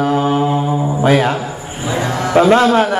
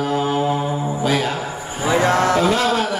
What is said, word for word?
Maya. Maya.